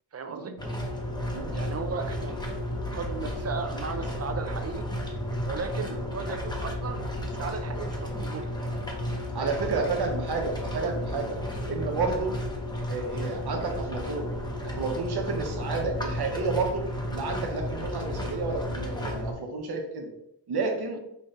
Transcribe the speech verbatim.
فاهم قصدي؟ يعني هو قد نتساءل معنى السعادة الحقيقي، ولكن هو ده أصلا السعادة الحقيقية. على فكرة فاكر بحاجة فاكر بحاجة إن برضه عندك أفلاطون، أفلاطون شاف إن السعادة الحقيقية برضه لا عندك لا في متعة نسبية ولا في، يعني أفلاطون شايف كده، لكن